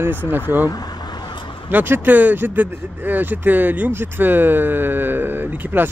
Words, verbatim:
استنى فيهم. دونك شت شت شت اليوم شت في ليكيب